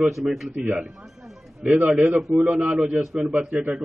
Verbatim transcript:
మెట్లు తీయాలి, లేదా లేదో కూలో నాలో చేసుకొని బతికేటట్టు